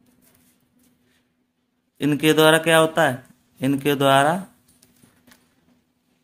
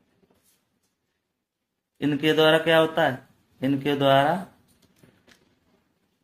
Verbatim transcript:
इनके द्वारा क्या होता है, इनके द्वारा